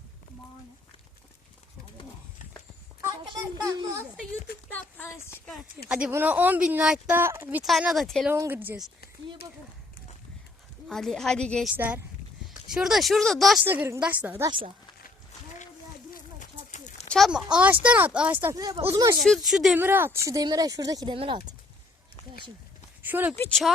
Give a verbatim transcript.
Mana? Arkadaşlar nasıl YouTube'dan parası çıkartıyoruz? Hadi buna on bin like'da bir tane de telefon kıracağız. İyi bakın. Hadi hadi gençler. Şurada şurada taşla kırın, taşla taşla. Hayır ya, direkt çarptı. Çarpma, ağaçtan at, ağaçtan. Bak, o zaman şu şu demire at, şu demire, şuradaki demire at. Şöyle bir çarp.